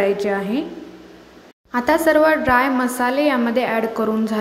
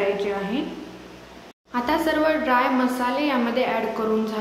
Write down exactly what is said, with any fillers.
करायचे आहे। आता सर्व ड्राय मसाले यामध्ये ॲड करून झाले।